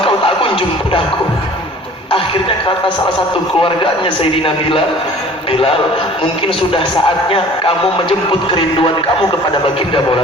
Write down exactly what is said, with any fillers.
kau tak kunjung padaku. Akhirnya kata salah satu keluarganya Sayyidina Bilal, Bilal, mungkin sudah saatnya kamu menjemput kerinduan kamu kepada baginda Maulana